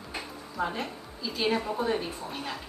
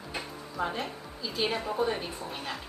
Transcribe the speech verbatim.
¿vale? Y tiene poco de difuminar.